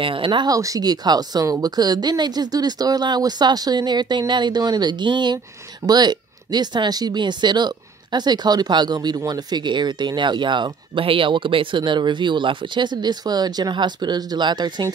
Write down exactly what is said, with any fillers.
And I hope she get caught soon, because didn't they just do the storyline with Sasha and everything? Now they doing it again, but this time she's being set up. I say Cody probably gonna be the one to figure everything out, y'all. But hey, y'all, welcome back to another review of Life with Chastity. This for General Hospital, July thirteenth.